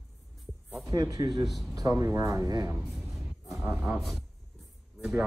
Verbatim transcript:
Why can't you just tell me where I am? I, I, maybe I